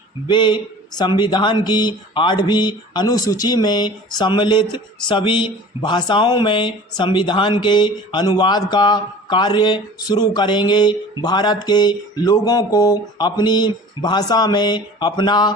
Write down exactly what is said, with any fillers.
वे संविधान की आठवीं अनुसूची में सम्मिलित सभी भाषाओं में संविधान के अनुवाद का कार्य शुरू करेंगे। भारत के लोगों को अपनी भाषा में अपना